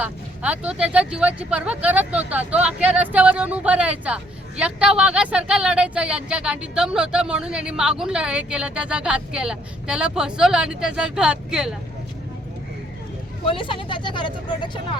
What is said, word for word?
हा तो त्याच्या जीवाची पर्वा करत नव्हता. तो अख्ख्या रस्त्यावर येऊन उभा राहायचा, एकटा वाघासारखा लढायचा. यांच्या गांडीत दम नव्हता म्हणून यांनी मागून हे केलं, त्याचा घात केला, त्याला फसवलं आणि त्याचा घात केला. पोलिसांनी त्याच्या घराचं प्रोटेक्शन